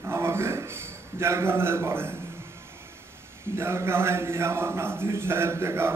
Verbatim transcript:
আমাকে জেলখানায় পড়েন। জেলখানায় নিয়ে আমার নাতির সাহেব দেখা